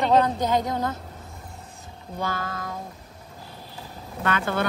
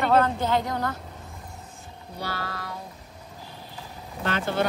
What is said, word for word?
वातावरण दिखाइदेऊ न। वाउ वातावरण